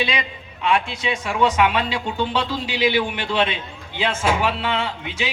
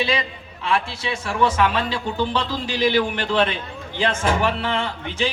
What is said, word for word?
अतिशय सर्वसामान्य कुटुंबातून दिलेले उमेदवार आहे, या सर्वांना विजयी